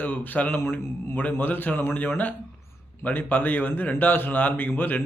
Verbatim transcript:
சரணம் முடி முடி முதல் சரணம் முடிஞ்ச உடனே மறுபடியும் பல்லவியை வந்து ரெண்டாவது சரணம் ஆரம்பிக்கும் போது ரெண்டு